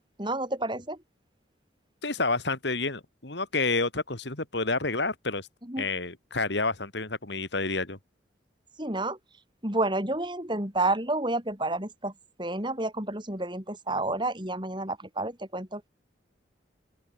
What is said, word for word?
¿No? ¿No te parece? Sí, está bastante bien. Uno que otra cosita se podría arreglar, pero es- Ujú. eh, caería bastante bien esa comidita, diría yo. Sí, ¿no? Bueno, yo voy a intentarlo, voy a preparar esta cena, voy a comprar los ingredientes ahora y ya mañana la preparo y te cuento.